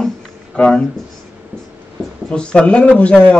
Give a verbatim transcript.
कर्ण, तो संलग्न भुजा है